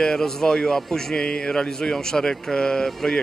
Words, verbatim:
rozwoju, a później realizują szereg projektów.